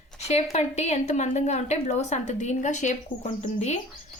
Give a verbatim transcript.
Shape పట్టి ఎంత మందంగా ఉంటే బ్లౌజ్ అంత దీనిగా షేప్ కూకుంటుంది.